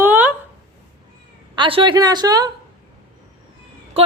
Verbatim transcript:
আসো এখানে আসো।